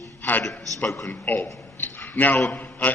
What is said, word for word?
had spoken of. Now, uh,